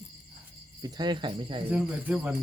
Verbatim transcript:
ปิดใช่ไข่ไม่ใช่ใช่ไหมที่วัน